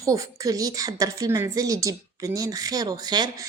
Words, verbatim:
بروف كو اللي يتحضر في المنزل يجيب بنين خير وخير.